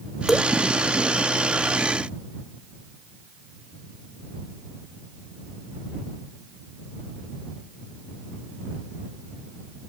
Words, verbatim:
(no speech)